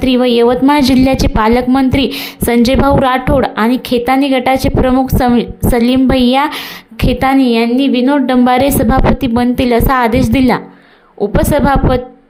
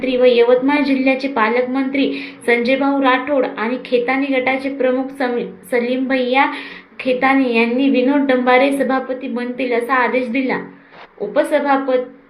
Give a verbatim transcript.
व यवतमाळ जिल्ह्याचे पालकमंत्री संजय भाऊ राठोड आणि खेतानी गटाचे प्रमुख सलीम भैया खेतानी यांनी विनोद डंबारे सभापती बनतील असा आदेश दिला. उपसभापती